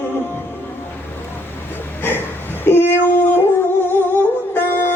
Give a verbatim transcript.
อยู่